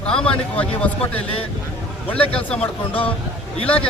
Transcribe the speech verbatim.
ಪ್ರಾಮಾಣಿಕವಾಗಿ ಹೊಸಕೋಟೆಯಲ್ಲಿ ಒಳ್ಳೆ ಕೆಲಸ ಮಾಡಿಕೊಂಡು ಇಲಾಖೆ